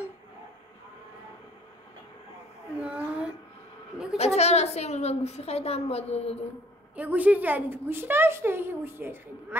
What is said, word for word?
بچه ها راسته امروز با گوشی خریدم با دادم یه گوشی جدید گوشی داشته یه گوشی جدید خریدم